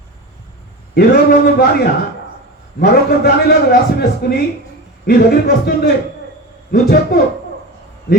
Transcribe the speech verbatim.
ఈరోజు ఒక భార్య మరొక దానిలాగా వేషం వేసుకుని నీ దగ్గరికి వస్తుండే, నువ్వు చెప్పు, నీ